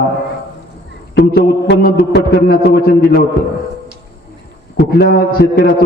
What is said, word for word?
तुमचं उत्पन्न दुप्पट करण्याचं वचन दिलं होतं. कुठल्या शेतकऱ्याचं